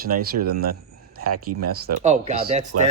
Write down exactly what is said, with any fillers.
nicer than the hacky mess that. Oh God, that's left